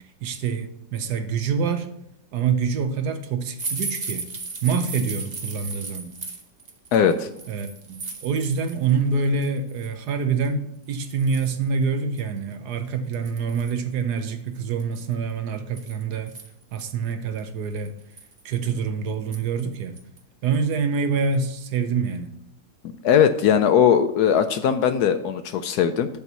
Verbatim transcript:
İşte mesela gücü var ama gücü o kadar toksik bir güç ki mahvediyor kullandığı zaman. Evet. Ee, o yüzden onun böyle e, harbiden iç dünyasında gördük yani. Arka planı normalde çok enerjik bir kız olmasına rağmen arka planda aslında ne kadar böyle kötü durumda olduğunu gördük ya. Ben o yüzden Emma'yı bayağı sevdim yani. Evet, yani o e, açıdan ben de onu çok sevdim.